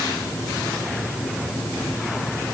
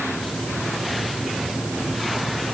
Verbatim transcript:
(no speech)